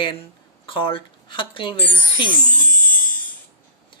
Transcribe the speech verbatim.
called Huckleberry Finn.